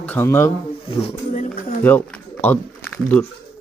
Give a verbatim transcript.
Kanal dur. Benim kanalım. Ya ad, dur.